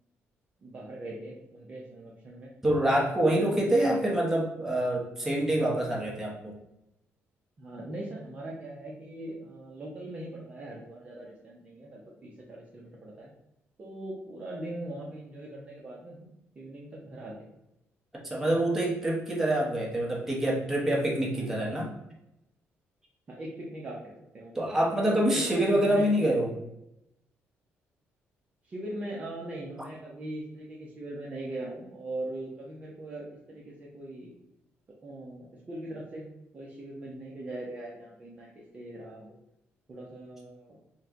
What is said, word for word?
बाहर गए थे उनके संरक्षण में। तो रात को वहीं रुके थे या फिर मतलब सेम डे वापस आ गए थे आप लोग? हाँ नहीं सर, हमारा क्या है कि लोकल में ही पड़ता है हरिद्वार, ज़्यादा डिस्टेंस नहीं है, लगभग तीस से चालीस किलोमीटर पड़ता है। तो पूरा दिन वहाँ पे एंजॉय करने के बाद में हम इवनिंग तक घर आ गए थे। अच्छा, मतलब वो तो एक ट्रिप की तरह आप गए थे, मतलब ठीक है, ट्रिप या पिकनिक की तरह है ना? हाँ एक पिकनिक आप कह सकते हो तो उसको। आप मतलब कभी क्योंकि शिविर वगैरह में हमने नहीं गए हो? शिविर में आ, नहीं, मैं कभी इस तरीके के शिविर में नहीं गया हूँ, और कभी मेरे को इस तरीके से कोई अ, स्कूल की तरफ से कोई शिविर में नहीं ले जाया गया है जहाँ पे नाइट स्टे रहा हो। थोड़ा सा